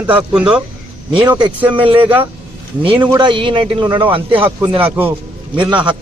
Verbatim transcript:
ఎంత హక్కు ఉందో నేను ఒక ఎక్స్ఎమ్మెల్యేగా నేను కూడా ఈ నైన్టీన్లో ఉండడం అంతే హక్కు ఉంది నాకు. మీరు నా హక్కు